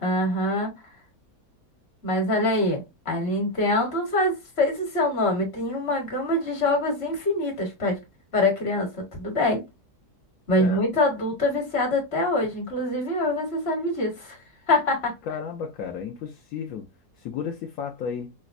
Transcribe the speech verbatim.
Aham. Mas olha aí, a Nintendo faz, fez o seu nome. Tem uma gama de jogos infinitas para, para criança, tudo bem. Mas É? muito adulto é viciado até hoje, inclusive eu, você sabe disso. Caramba, cara, é impossível. Segura esse fato aí.